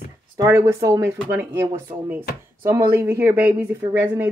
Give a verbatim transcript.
Started with soulmates. We're going to end with soulmates. So I'm going to leave it here, babies. If it resonates,